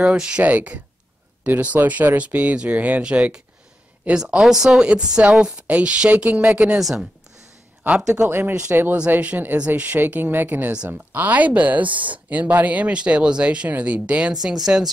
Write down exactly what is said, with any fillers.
shake due to slow shutter speeds or your handshake is also itself a shaking mechanism. Optical image stabilization is a shaking mechanism. I B I S, in-body image stabilization, or the dancing sensor